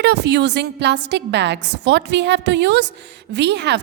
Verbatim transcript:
Instead of using plastic bags, what we have to use? We have